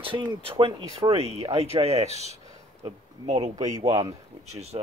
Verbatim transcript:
nineteen twenty-three A J S, the Model B one, which is uh,